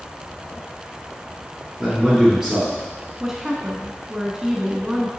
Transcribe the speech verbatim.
Then when do himself. What happened were it even one